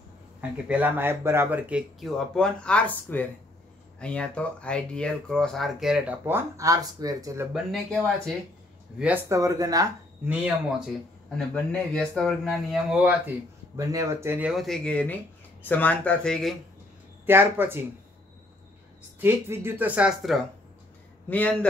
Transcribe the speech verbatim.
કારણ કે પહેલામાં એફ બરાબર કે ક્યુ અપોન આર સ્ક્વેર, અહીંયા તો I dl cross R caret upon R square છે. એટલે બંને કેવા છે? વ્યસ્ત વર્ગના નિયમો છે. અને બંને વ્યસ્ત વર્ગના નિયમ હોવાથી બંને વચ્ચેની એવું થઈ ગઈ, એની સમાનતા થઈ ગઈ. ત્યાર પછી સ્થિત વિદ્યુત શાસ્ત્ર ની અંદર